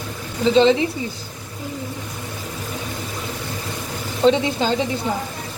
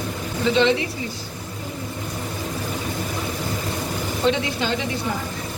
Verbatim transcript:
এটা জলে দিয়েছিস? ওইটা দিস না, ওইটা দিস না।